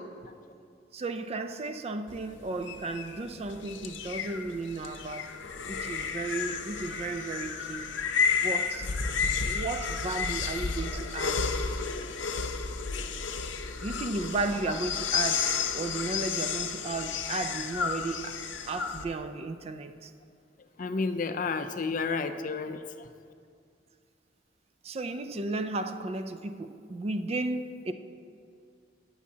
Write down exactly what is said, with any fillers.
So you can say something or you can do something he doesn't really know about, which is very which is very very key. But what value are you going to add? Do you think the value you are going to add or the knowledge you are going to add, add is not already out there on the internet? I mean, there are. So you are right. You're right. So you need to learn how to connect with people within a